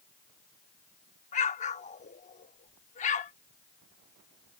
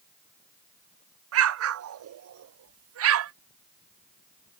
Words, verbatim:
(no speech)